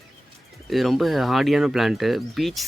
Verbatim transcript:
இது ரொம்ப ஹார்டியான plant. Beach